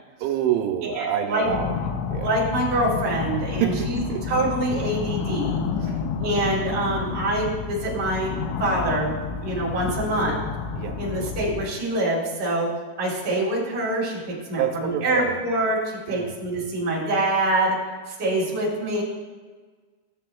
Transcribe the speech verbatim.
Ooh, And I like know. Yeah. like my girlfriend, and she's totally A-D-D, and, um, I visit my father, you know, once a month Yeah. in the state where she lives, so I stay with her, she picks me up That's from the wonderful. airport, she Yeah. takes me to see my dad, stays with me.